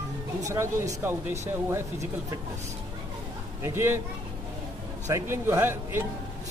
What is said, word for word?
दूसरा जो इसका उद्देश्य है वो है फिजिकल फिटनेस। देखिए साइकिलिंग जो है एक